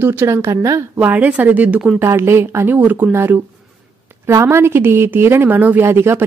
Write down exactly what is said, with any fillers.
దూర్చడం కన్నా వాడే సరిదిద్దుకుంటాడ్లే అని ఊరుకున్నారు. రామానికిది తీరని మనోవ్యాధిగా